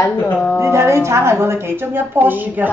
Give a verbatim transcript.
呢睇呢啲橙係我哋其中一棵樹嘅。